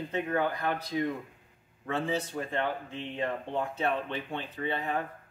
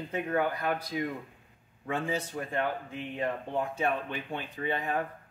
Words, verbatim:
Figure out how to run this without the uh, blocked out waypoint three I have.